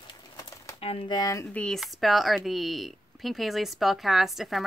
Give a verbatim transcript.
And then the spell, or the Pink Paisley Spellcast Ephemera